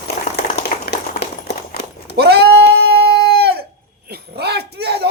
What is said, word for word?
परत राष्ट्रीय